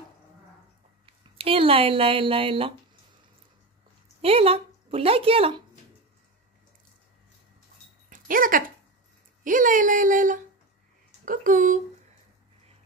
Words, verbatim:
E là, e là, e là, e là. E là, pullai che là. E là, cat. E là, e là, e là, e là. Coucou.